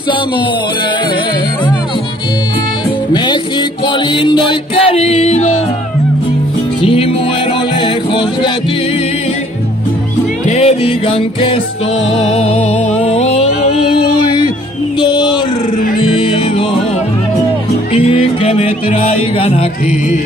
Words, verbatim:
amores, México lindo y querido, si muero lejos de ti, que digan que estoy dormido y que me traigan aquí.